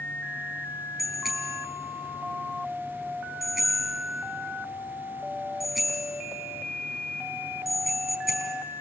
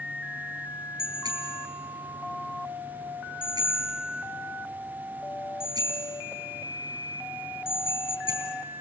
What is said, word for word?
(no speech)